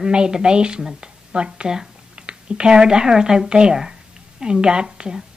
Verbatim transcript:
made the basement, but uh, he carried the hearth out there and got uh,